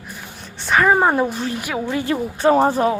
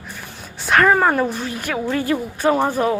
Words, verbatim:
설마 너 우리 집 우리 집 옥상 와서